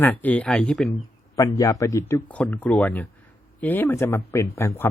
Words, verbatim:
นะ เอ ไอ ที่เป็นปัญญาประดิษฐ์ทุกคนกลัวเนี่ยเอ๊ะมันจะมาเปลี่ยนแปลงความ